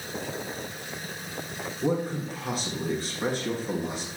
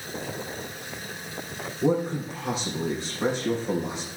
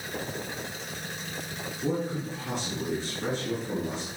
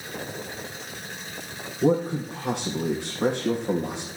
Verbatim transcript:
What could possibly express your philosophy?